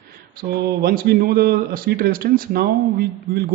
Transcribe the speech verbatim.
So once we know the seat resistance, now we, we will go